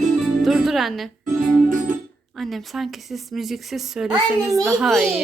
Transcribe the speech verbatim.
Dur dur anne. Annem sanki siz müziksiz söyleseniz anne, daha iyi.